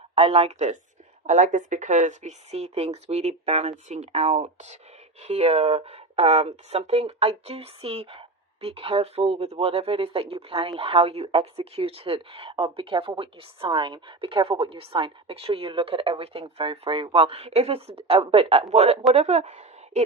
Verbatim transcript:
I like this. I like this because we see things really balancing out here. Um, something I do see, be careful with whatever it is that you're planning, how you execute it. Uh, be careful what you sign. Be careful what you sign. Make sure you look at everything very, very well. If it's, uh, but uh, what, whatever